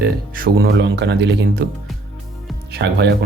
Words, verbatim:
শুকনো লঙ্কা না দিলে কিন্তু শাক ভাজা